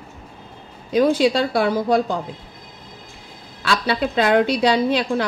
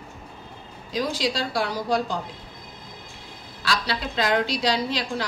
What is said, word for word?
এবং সে তার কর্মফল পাবে। আপনাকে প্রায়োরিটি দেননি, এখন